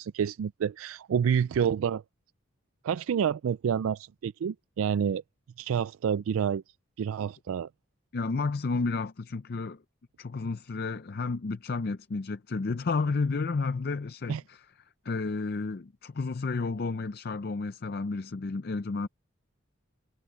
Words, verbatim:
kesinlikle o büyük yolda. Kaç gün yapmayı planlarsın peki? Yani iki hafta, bir ay, bir hafta. Ya maksimum bir hafta, çünkü çok uzun süre hem bütçem yetmeyecektir diye tahmin ediyorum, hem de şey e, çok uzun süre yolda olmayı, dışarıda olmayı seven birisi değilim. Evcimen